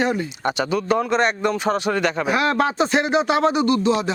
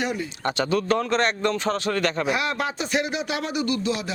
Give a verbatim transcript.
আচ্ছা দুধ দহন করে একদম সরাসরি দেখাবে? হ্যাঁ বাচ্চা ছেড়ে দাও তারপর দুধ দোয়া